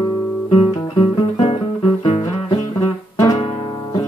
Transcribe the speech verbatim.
(no speech)